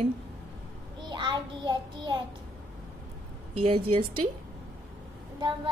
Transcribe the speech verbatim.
E I G H T. E I G H T?